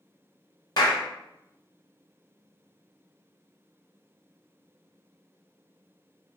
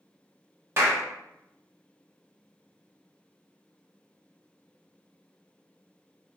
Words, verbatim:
(no speech)